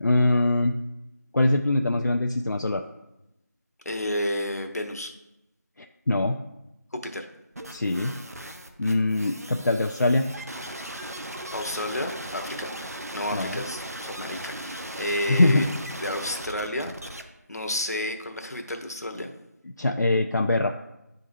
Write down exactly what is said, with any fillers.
Mm, ¿cuál es el planeta más grande del sistema solar? Eh, Venus. No. Júpiter. Sí. Mm, capital de Australia. Australia. África. No, África No. es Sudamérica. Eh, de Australia. No sé cuál es la capital de Australia. Cha- eh, Canberra.